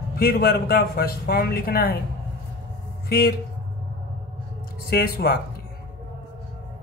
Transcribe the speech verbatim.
फिर वर्ब का first form लिखना है, फिर शेष वाक्य।